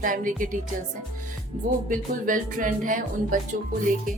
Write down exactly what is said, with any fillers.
primary के teachers हैं वो बिल्कुल वेल ट्रेंड हैं उन बच्चों को लेके